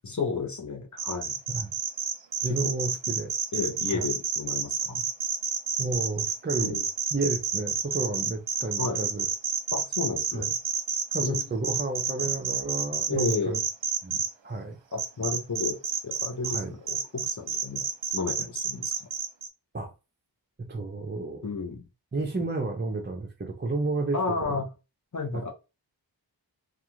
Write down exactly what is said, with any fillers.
そうですね。はい。自分も好きで。ええ、家で飲まれますか？もうすっかり家ですね。外はめったに行かず。あ、そうなんですね。家族とご飯を食べながら飲む感じ。はい。あ、なるほど。あれですね。奥さんとかも飲めたりするんですか？あ、えっと、妊娠前は飲んでたんですけど、子供ができてから。はい、なんか。